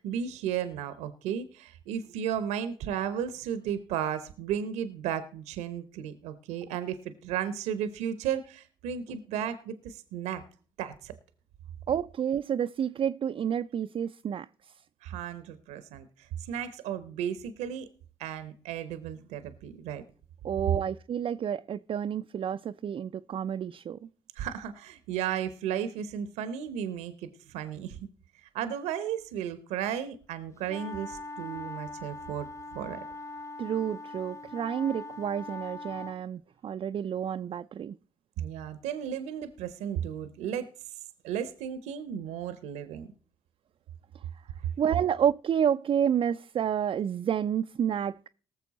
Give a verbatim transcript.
Be here now, okay? If your mind travels to the past, bring it back gently, okay? And if it runs to the future, bring it back with a snack. That's it. Okay, so the secret to inner peace is snacks. one hundred percent. Snacks are basically an edible therapy, right? Oh, I feel like you're uh, turning philosophy into comedy show. Yeah, if life isn't funny, we make it funny. Otherwise, we'll cry, and crying is too much effort for it. True, true. Crying requires energy, and I am already low on battery. Yeah, then live in the present, dude. Let's less thinking, more living. Well, okay, okay, Miss uh, Zen Snack.